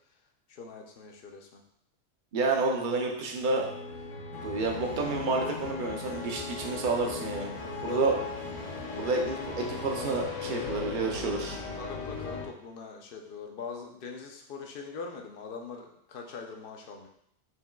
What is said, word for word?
Şu an hayatını yaşıyor resmen. Yani oğlum zaten yurt dışında ya boktan bir maliyete konumuyor. Sen geçtiği içini sağlarsın yani. Burada burada ekmek, ekmek parasına şey yapıyorlar, yarışıyorlar. Kanka toplumuna yani şey yapıyorlar. Bazı Denizli Spor'un şeyini görmedin mi? Adamlar kaç aydır maaş almıyor.